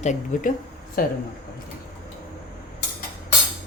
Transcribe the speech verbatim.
ತೆಗೆದ್ಬಿಟ್ಟು ಸರ್ವ್ ಮಾಡ್ಕೊಳ್ತೀನಿ.